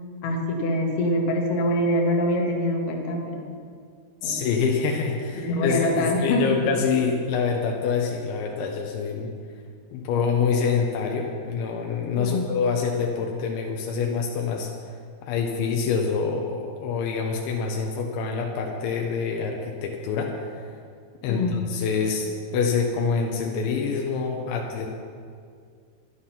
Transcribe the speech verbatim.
Así que sí, me parece una buena idea, no lo había tenido en cuenta, pero Sí, lo voy a es, es anotar. que yo casi, la verdad, te voy a decir la verdad, yo soy un poco muy sedentario, no, no suelo Ujú. hacer deporte, me gusta hacer más tomas a edificios o, o digamos que más enfocado en la parte de arquitectura. Mm. Entonces, pues eh, como en senderismo,